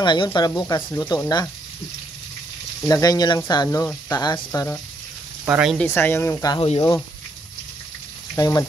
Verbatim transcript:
Ngayon para bukas luto na. Ilagay nyo lang sa ano, taas para para hindi sayang yung kahoy, oh. Kayong